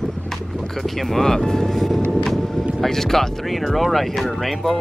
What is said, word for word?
We'll cook him up. I just caught three in a row right here, a rainbow.